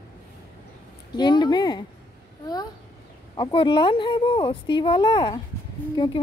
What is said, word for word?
and में आपको learn है वो सी वाला क्योंकि